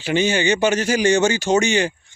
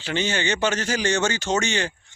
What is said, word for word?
ਨਹੀਂ ਹੈਗੇ, ਪਰ ਜਿੱਥੇ ਲੇਬਰ ਹੀ ਥੋੜ੍ਹੀ ਹੈ